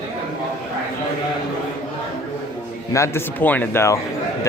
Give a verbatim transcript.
Not disappointed though.